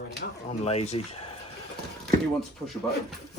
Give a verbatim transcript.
I'm lazy. He wants to push a button.